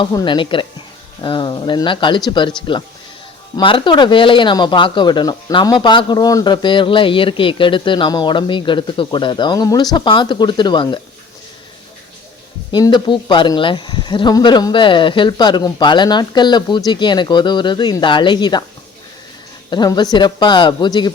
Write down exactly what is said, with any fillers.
ஆகும்னு நினைக்கிறேன். ரெண்டு நாள் கழித்து பறிச்சுக்கலாம். மரத்தோட வேலையை நம்ம பார்க்க விடணும். நம்ம பார்க்குறோன்ற பேரில் இயற்கையை கெடுத்து நம்ம உடம்பையும் கெடுத்துக்கக்கூடாது. அவங்க முழுசாக பார்த்து கொடுத்துடுவாங்க. இந்த பூ பாருங்களேன், ரொம்ப ரொம்ப ஹெல்ப்பாக இருக்கும். பல நாட்களில் பூஜைக்கு எனக்கு உதவுறது இந்த அழகி தான். ரொம்ப சிறப்பாக பூஜைக்கு